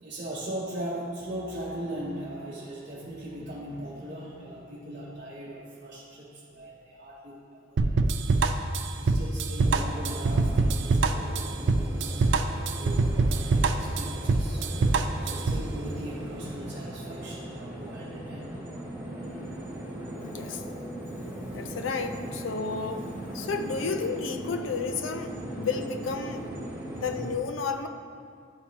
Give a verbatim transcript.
Yes, uh, slow travel, slow travel, and uh, is, is definitely becoming popular. Uh, people are tired of rush trips where they hardly remember anything. Still, staying longer allows them to slow through authentic experiences. Sustainability and personal satisfaction uh, go hand in hand. Yes, that's right. So, so do you think ecotourism will become the new normal?